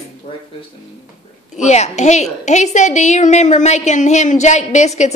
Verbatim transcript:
breakfast and... Yeah, he, he said, do you remember making him and Jake biscuits